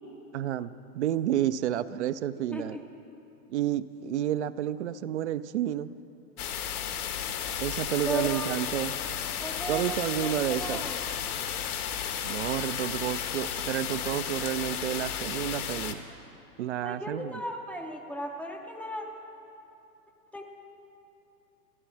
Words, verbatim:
Ajá, Vin Diesel aparece al final. Y, y en la película se muere el chino. Esa película me encantó. ¿Tú has visto alguna de esas? No, Reto Tokio, Reto Tokio realmente es la segunda película. Pues La yo vi segunda. la película, pero es que no la